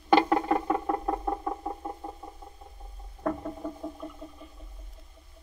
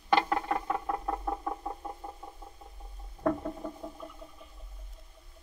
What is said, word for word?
(no speech)